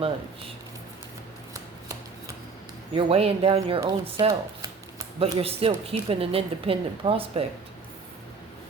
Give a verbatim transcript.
much. You're weighing down your own self, but you're still keeping an independent prospect.